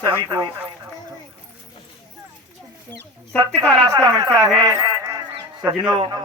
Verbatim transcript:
सभी को सत्य का रास्ता मिलता है। सजनों,